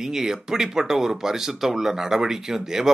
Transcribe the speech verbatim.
நீங்க எப்படிப்பட்ட ஒரு பரிசுத்த உள்ள நடவடிக்கையும் தேவ